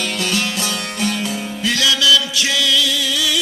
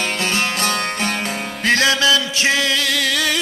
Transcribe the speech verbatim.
Bilemem ki